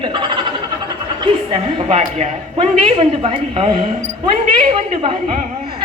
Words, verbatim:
ಒಂದೇ ಒಂದು ಬಾರಿ ಒಂದೇ ಒಂದು ಬಾರಿ